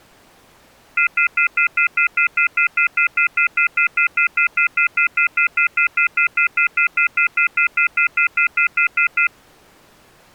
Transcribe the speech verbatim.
(no speech)